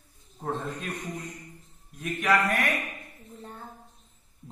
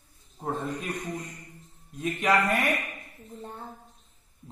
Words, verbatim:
गुड़हल के फूल। ये क्या है? गुलाब।